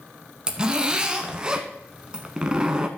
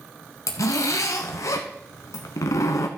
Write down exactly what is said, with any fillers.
(no speech)